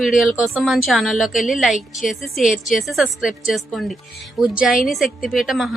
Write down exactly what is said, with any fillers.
వీడియోల కోసం మన ఛానల్లోకి వెళ్ళి లైక్ చేసి షేర్ చేసి సబ్స్క్రైబ్ చేసుకోండి. ఉజ్జయిని శక్తిపీఠ మహా